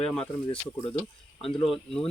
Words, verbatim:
Soya మాత్రం వేసుకోకూడదు. అందులో నూనె